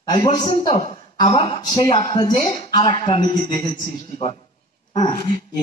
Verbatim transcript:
তাই বলছেন তো। আবার সেই আত্মা যে আর একটা নাকি দেহের সৃষ্টি করে। হ্যাঁ,